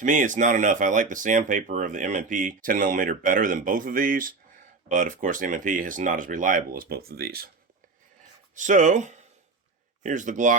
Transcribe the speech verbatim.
To me, it's not enough. I like the sandpaper of the M and P ten millimeter better than both of these, but of course the M and P is not as reliable as both of these. So, here's the Glock